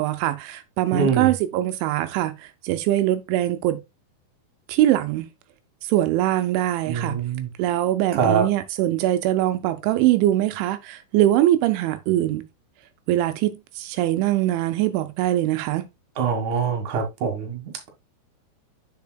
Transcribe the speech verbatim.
อะค่ะประมาณอืมเก้าสิบองศาค่ะจะช่วยลดแรงกดที่หลังส่วนล่างได้อืค่ะมแล้วแบบนี้ครับเนี่ยสนใจจะลองปรับเก้าอี้ดูไหมคะหรือว่ามีปัญหาอื่นเวลาที่ใช้นั่งนานให้บอกได้เลยนะคะ อ๋อครับผม